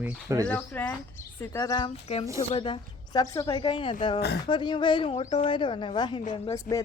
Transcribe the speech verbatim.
Hello friend, Sitaram. કેમ છો બધા? સાફ સફાઈ કરીને તો ફરી વાર્યું, ઓટો વાર્યો અને વાહિંદો બસ બે